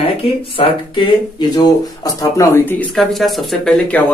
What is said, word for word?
है कि सार्क के ये जो स्थापना हुई थी, इसका विचार सबसे पहले क्या हुआ